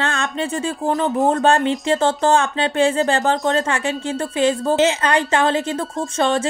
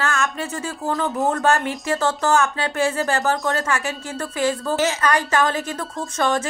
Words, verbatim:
আপনি যদি কোনো ভুল বা মিথ্যে তথ্য আপনার পেজে ব্যবহার করে থাকেন কিন্তু ফেসবুক এআই তাহলে কিন্তু খুব সহজে